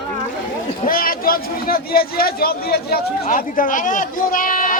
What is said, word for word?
জল ছুটি না দিয়েছি, জল দিয়েছি আর ছুটি দিও না।